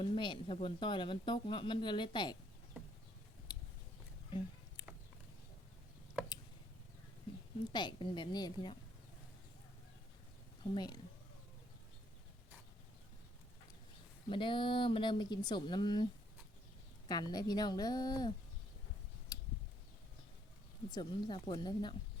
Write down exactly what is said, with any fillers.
มันแม่นถ้าฝนต่อยแล้วมันตกเนาะมันก็เลยแตกมันแตกเป็นแบบนี้พี่น้องเขาแม่นมาเด้อมาเด้อมากินสมน้ำกันเลยพี่น้องเด้อสมสาผลเลยพี่น้อง